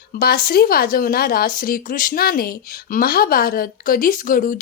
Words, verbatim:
बासरी वाजवणारा श्रीकृष्णाने महाभारत कधीच घडू